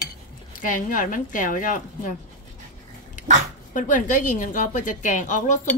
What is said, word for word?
แกงยอดมันแก้วเจ้าเนาะเพื่อนๆก็กินกันก็เพื่อจะแกงออกรส